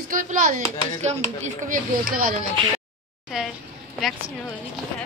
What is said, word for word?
इसको भी पिला देंगे, इसका इसका भी एक डोज लगा देंगे। सर वैक्सीन होगी।